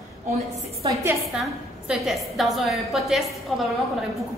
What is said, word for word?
C'est un test, hein? C'est un test. Dans un pas test, probablement qu'on aurait beaucoup